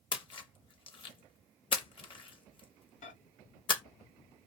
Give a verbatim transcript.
(no speech)